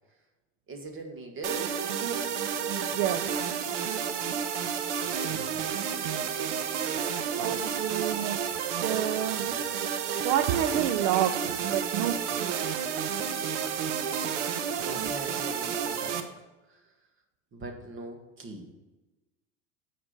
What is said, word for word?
Is it a needle? Yes. Okay, next. Uh, what has a lock but no key? What has a lock but no key?